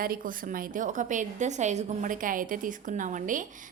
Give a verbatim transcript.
తయారీ కోసం అయితే ఒక పెద్ద సైజు గుమ్మడికాయ అయితే తీసుకున్నామండి.